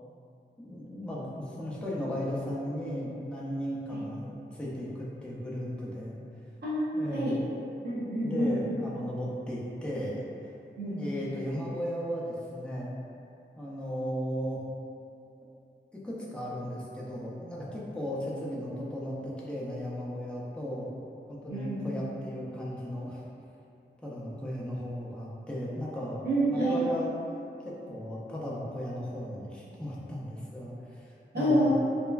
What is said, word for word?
まあ、その一人のガイドさんに何人かがついていくっていうグループで、あ、はい。えうんうんうん。ーで、あの、登っていって、えーと、山小屋はですね、あのーいくつかあるんですけど、なんか結構設備の整った綺麗な山小屋と、本当に小屋うん。っていう感じのただの小屋の方があって、なんかうん。我々は結構ただの小屋の方に泊まったんですが、あの、おー